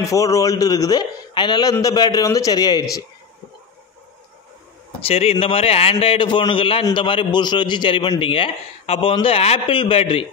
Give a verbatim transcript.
Four volt இருக்குது. அதனால் இந்த பேட்டரி வந்து சரியாயிடுச்சு. சரி, இந்த மாதிரி ஆண்ட்ராய்டு ஃபோனுக்கெல்லாம் இந்த மாதிரி பூஸ்டர் வச்சு சரி பண்ணிட்டீங்க. அப்போ வந்து ஆப்பிள் பேட்ரி